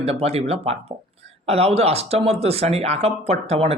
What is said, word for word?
இந்த பதிவில் பார்ப்போம். அதாவது அஷ்டமத்து சனி அகப்பட்டவனுக்கு